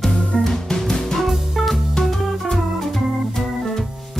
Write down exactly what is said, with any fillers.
(no speech)